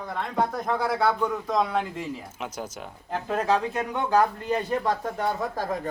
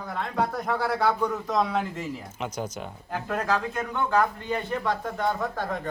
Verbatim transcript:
আমি বাচ্চা সহকারে গাব গরু তো অনলাইনে দেই না। আচ্ছা আচ্ছা, একটা গাবি কিনবো, গাব নিয়ে এসে বাচ্চা দেওয়ার পর তারপর